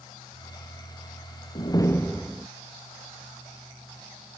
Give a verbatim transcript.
(no speech)